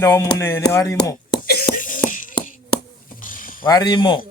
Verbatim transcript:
Omunene warimo warimo